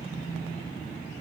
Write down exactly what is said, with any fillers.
(no speech)